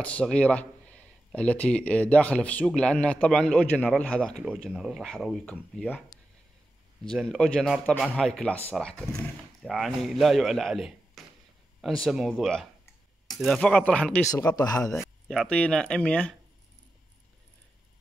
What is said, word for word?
الصغيرة التي داخلة في السوق، لأن طبعا الأو جنرال هذاك الأو جنرال راح أرويكم إياه. زين الأو جنرال طبعا هاي كلاس صراحة، يعني لا يعلى عليه، أنسى موضوعه. إذا فقط راح نقيس الغطاء هذا يعطينا مية